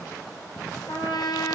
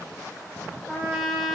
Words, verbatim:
(no speech)